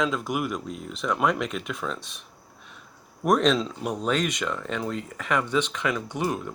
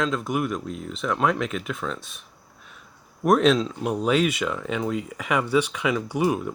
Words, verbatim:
brand of glue that we use. That might make a difference. We're in Malaysia and we have this kind of glue that